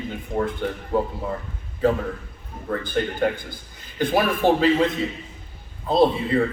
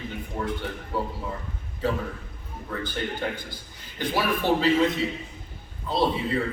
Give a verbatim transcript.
evening for us to welcome our governor from the great state of Texas. It's wonderful to be with you, all of you here